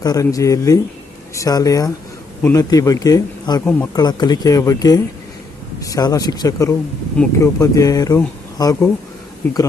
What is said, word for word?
ಕಾರಂಜಿಯಲ್ಲಿ ಶಾಲೆಯ ಉನ್ನತಿ ಬಗ್ಗೆ ಹಾಗೂ ಮಕ್ಕಳ ಕಲಿಕೆಯ ಬಗ್ಗೆ ಶಾಲಾ ಶಿಕ್ಷಕರು, ಮುಖ್ಯೋಪಾಧ್ಯಾಯರು ಹಾಗೂ ಗ್ರಾಮ